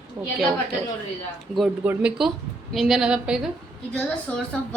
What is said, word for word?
okay good good ಮಿಕ್ಕು ನಿಂದೇನದಪ್ಪ ಇದು ಇದೆಲ್ಲ source of